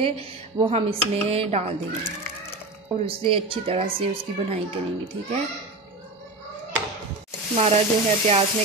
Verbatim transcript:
वो हम इसमें डाल देंगे और उससे अच्छी तरह से उसकी बुनाई करेंगे। ठीक है, हमारा जो है प्याज में